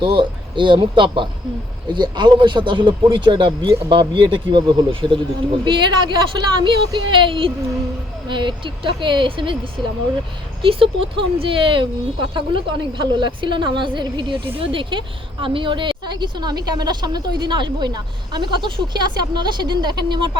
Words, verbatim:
তো এই মুক্তাপা এই যে আলমের সাথে আসলে পরিচয়টা বা বিয়েটা কিভাবে হলো সেটা যদি একটু বলতেন। বিয়ের আগে আসলে আমি ওকে টিকটকে এসএমএস দিছিলাম, ওর কিছু প্রথম যে কথাগুলো অনেক ভালো লাগছিল নামাজের ভিডিও টিডিও দেখে আমি ওরে চাই কিছু না, আমি ক্যামেরার সামনে তো ওই দিন আসবোই না, আমি কত সুখী আছি আপনারা সেদিন দেখেননি, আমার